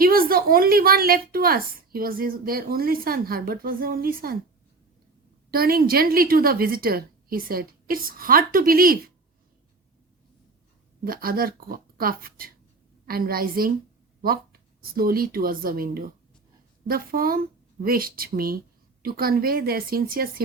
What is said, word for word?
He was the only one left to us. He was his, their only son. Herbert was the only son. Turning gently to the visitor, he said, "It's hard to believe." The other coughed and, rising, walked slowly towards the window. The firm wished me to convey their sincere sympathy